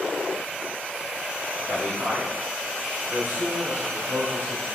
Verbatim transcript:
that we might. There are sooner the proposals